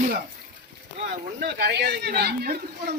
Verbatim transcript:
ஒன்றும் கிடைக்காதுங்கண்ணா.